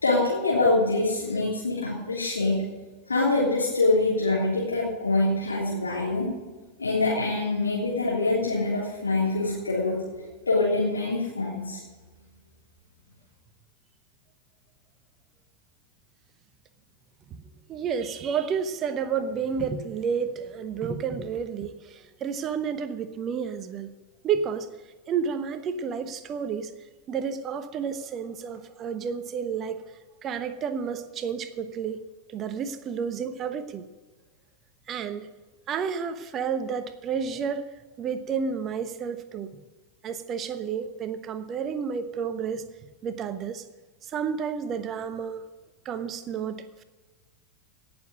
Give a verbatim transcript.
Talking about this makes me appreciate how every story, dramatic or quiet, has value. In the end, maybe the real tenor of life is growth, told in many forms. Yes, what you said about being at late and broken rarely resonated with me as well. Because in dramatic life stories, there is often a sense of urgency, like character must change quickly to the risk losing everything. And I have felt that pressure within myself too, especially when comparing my progress with others. Sometimes the drama comes not